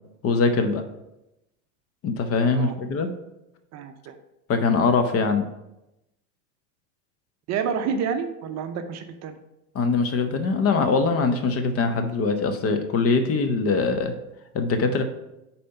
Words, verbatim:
وذاكر بقى. انت فاهم اه، الفكرة؟ فاهم فاهم. فكان قرف يعني. دي عيبة الوحيد يعني، ولا عندك مشاكل تانية؟ عندي مشاكل تانية؟ لا، ما والله ما عنديش مشاكل تانية لحد دلوقتي. اصل كليتي ال- الدكاترة